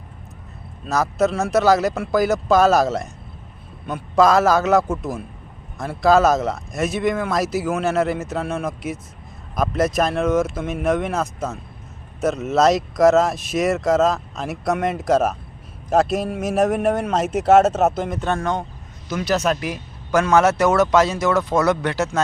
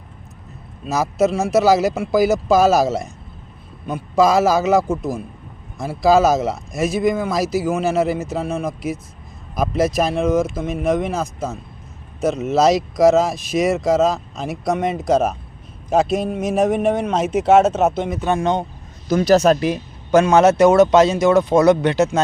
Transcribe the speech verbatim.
नाद तर नंतर लागले, पण पहिलं पा लागला आहे. मग पा लागला कुठून आणि का लागला ह्याची बी मी माहिती घेऊन येणार आहे मित्रांनो. नक्कीच आपल्या चॅनलवर तुम्ही नवीन असताना तर लाईक करा, शेअर करा आणि कमेंट करा, का की मी नवीन नवीन माहिती काढत राहतो मित्रांनो तुमच्यासाठी. पण मला तेवढं पाहिजे तेवढं फॉलोअप भेटत नाही.